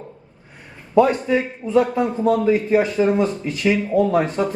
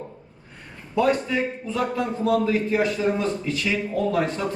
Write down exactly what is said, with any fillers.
Paistek uzaktan kumanda ihtiyaçlarımız için online satış